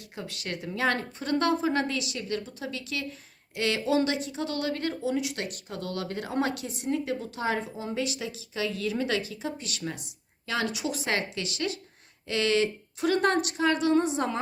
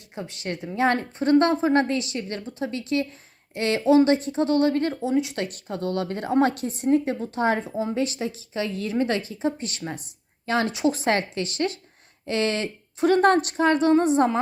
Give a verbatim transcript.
dakika pişirdim. Yani fırından fırına değişebilir. Bu tabii ki on dakikada olabilir, on üç dakikada olabilir. Ama kesinlikle bu tarif on beş dakika, yirmi dakika pişmez. Yani çok sertleşir. Fırından çıkardığınız zaman